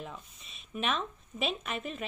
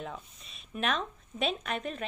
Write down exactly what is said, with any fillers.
law. Now then I will write